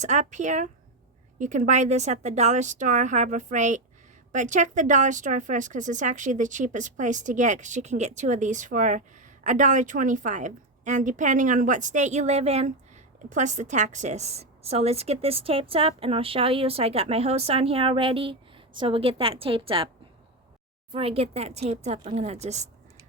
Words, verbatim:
up here. You can buy this at the dollar store, Harbor Freight. But check the dollar store first because it's actually the cheapest place to get, because you can get two of these for a dollar twenty-five. And depending on what state you live in, plus the taxes. So let's get this taped up and I'll show you. So I got my hose on here already. So we'll get that taped up. Before I get that taped up, I'm going to just